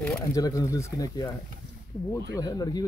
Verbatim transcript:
वो एंजेला क्रंसलिस ने किया है। वो जो है लड़की